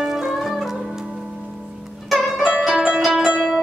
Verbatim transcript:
(no speech)